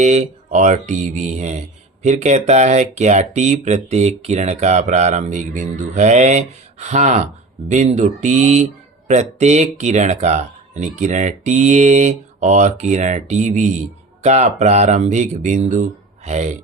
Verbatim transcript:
और टी भी हैं। फिर कहता है क्या टी प्रत्येक किरण का प्रारंभिक बिंदु है? हाँ, बिंदु टी प्रत्येक किरण का यानी किरण टी ए और किरण टी बी का प्रारंभिक बिंदु है।